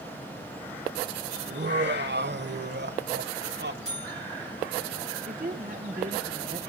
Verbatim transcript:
Itu enggak